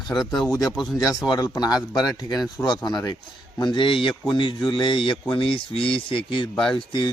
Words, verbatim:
खरं तर उद्यापासून जास्त वाढेल, पण आज बऱ्याच ठिकाणी सुरुवात होणार आहे. म्हणजे एकोणीस जुलै, एकोणीस, वीस, एकवीस, बावीस, तेवीस